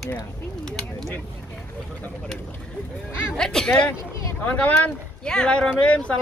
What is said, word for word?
Iya. Oke, kawan-kawan. Bismillahirrahmanirrahim.